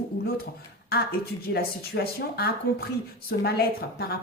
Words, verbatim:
ou l'autre a étudié la situation, a compris ce mal-être par rapport